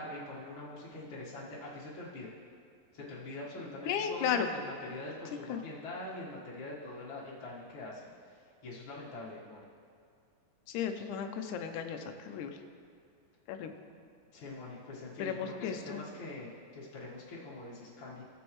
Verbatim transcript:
y poner una música interesante, a ti se te olvida. Se te olvida absolutamente sí, todo claro. en materia del consumo sí, claro. ambiental y en materia de todo la, el daño que hace. Y eso es lamentable, ¿no? Sí, esto es una cuestión engañosa, terrible. Terrible. Sí, Moni, pues en fin, esperemos que esto... temas que, que esperemos que, como dices, cambie.